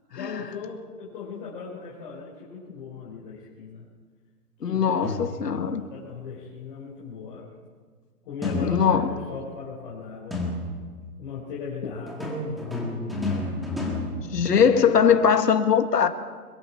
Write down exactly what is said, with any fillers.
Eu estou vindo agora no restaurante muito bom ali da esquina. Nossa Senhora. Da nordestina, muito boa. Comi agora no sol para falar. Manteiga de garrafa. Gente, você está me passando vontade.